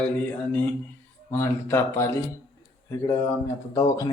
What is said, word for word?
आणि म्हणाली ताप आली. इकडं आम्ही आता दवाखान्यात